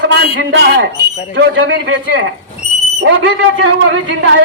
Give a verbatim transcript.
जिंदा है, जो जमीन बेचे हैं वो भी बेचे हैं, वो भी जिंदा है।